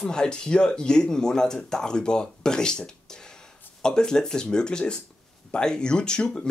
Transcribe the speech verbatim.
halt hier jeden Monat darüber berichtet. Ob es letztlich möglich ist, bei YouTube